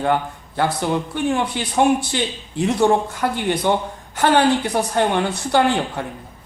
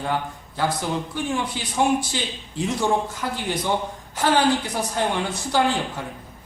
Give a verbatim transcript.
약속을 끊임없이 성취에 이르도록 하기 위해서 하나님께서 사용하는 수단의 역할입니다.